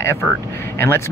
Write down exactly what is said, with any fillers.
effort, and let's